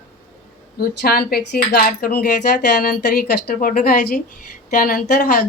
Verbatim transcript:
दूध छानपैकी गार करून घ्यायचा. त्यानंतर ही कस्टर्ड पावडर घालायची. त्यानंतर हा